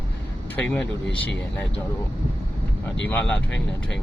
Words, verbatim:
train မဲ့လူတွေရှိရင်လည်းကျွန်တော်တို့ဒီမှာလာ train နဲ့ train